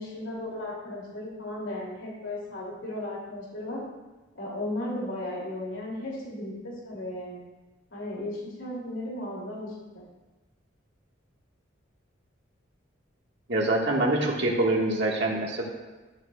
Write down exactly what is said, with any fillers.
ilişkimde de olur, arkadaşlarım falan da yani hep böyle sabit bir rol arkadaşları var. E, onlar da bayağı iyi oynuyor. Yani hepsi birlikte sarıyor yani. Hani ilişki şarkıları muazzam çıktı. Ya zaten ben de çok keyif alıyorum izlerken mesela.